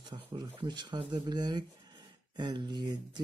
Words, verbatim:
taxırıq kimi çıxarda bilərik. əlli yeddi